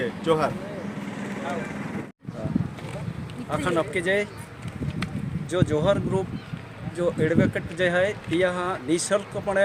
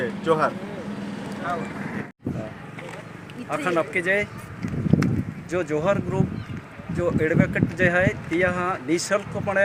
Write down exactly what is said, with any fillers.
जोहार आखा नक्की जे जो जोहार ग्रुप जो एडवोकेट जे है यहाँ निःशुल्कपणे